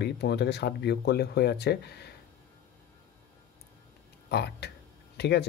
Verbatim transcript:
পনেরো থেকে সাত বিয়োগ করলে হয়ে আছে আট, ঠিক আছে।